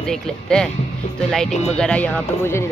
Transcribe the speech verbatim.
देख लेते हैं। तो लाइटिंग वगैरह यहाँ पे मुझे नहीं